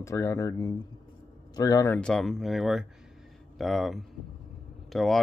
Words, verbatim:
three hundred and three hundred and something anyway. Um, to a lot